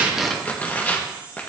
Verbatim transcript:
(no speech)